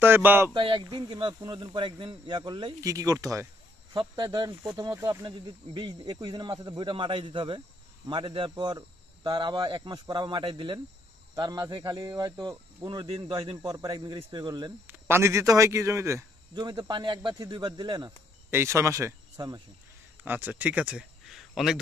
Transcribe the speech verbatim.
সপ্তাহে বা সপ্তাহে একদিন কিংবা পনেরো দিন পর একদিন ইয়া করলেই। কি কি করতে হয়? সপ্তাহে ধরেন প্রথমত আপনি যদি বিশ একুশ দিনের মাথাতে বইটা মাটাই দিতে হবে। মাটি দেওয়ার পর তার আবার এক মাস পর আবার মাটাই দিলেন, তার মাঝে খালি হয়তো পনেরো দিন দশ দিন পর পর একদিন করে স্প্রে করলেন। পানি দিতে হয় কি জমিতে? জমিতে পানি একবার থেকে দুইবার দিলে না এই ছয় মাসে ছয় মাসে। আচ্ছা ঠিক আছে, অনেক